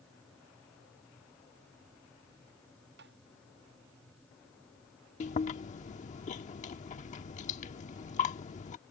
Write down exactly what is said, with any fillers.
(no speech)